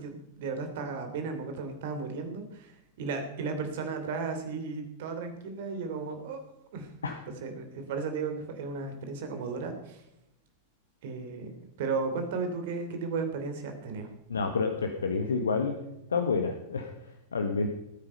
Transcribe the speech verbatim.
yo de verdad estaba apenas, me acuerdo que me estaba muriendo, y la, y la persona atrás así, toda tranquila, y yo como, oh. Entonces, por eso te digo que fue una experiencia como dura. Eh, pero cuéntame tú qué, qué tipo de experiencia has tenido. No, pero tu experiencia igual está buena. Al menos